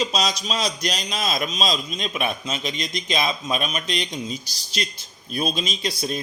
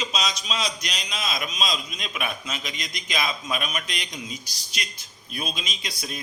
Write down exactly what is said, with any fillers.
પાંચમા અધ્યાયના આરંભમાં અર્જુને પ્રાર્થના કરી હતી કે આપ મારા માટે એક નિશ્ચિત યોગની કે શ્રેષ્ઠ